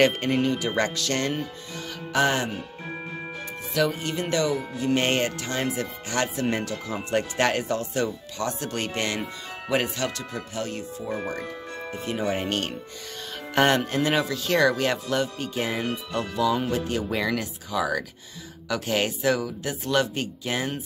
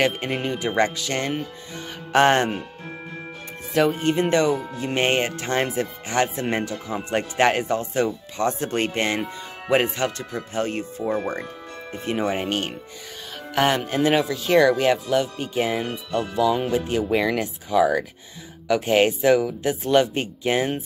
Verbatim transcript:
in a new direction. Um, so even though you may at times have had some mental conflict, that has also possibly been what has helped to propel you forward, if you know what I mean. Um, and then over here, we have Love Begins along with the Awareness card. Okay, so this Love Begins